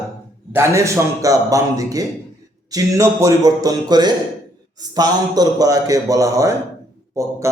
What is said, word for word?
ডানের সংখ্যা বাম দিকে চিহ্ন পরিবর্তন করে স্থানান্তর করাকে বলা হয় পক্ষান্তর।